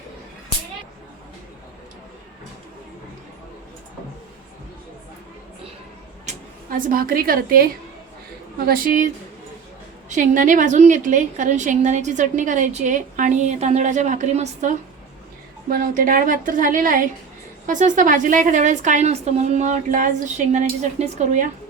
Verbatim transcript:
आज भाकरी करते. मग अशी शेंगदाणे भाजून घेतले कारण शेंगदाण्याची चटणी करायची आहे आणि तांदळाच्या भाकरी मस्त बनवते. डाळ भात तर झालेला आहे. कसं असतं भाजीला एखाद्या वेळेस काय नसतं म्हणून म्हटलं आज शेंगदाण्याची चटणीच करूया.